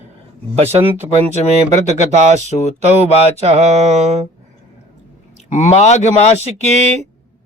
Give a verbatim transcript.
बसंत पंचमे व्रत कथा श्रुतौ वाचः। माघ मास के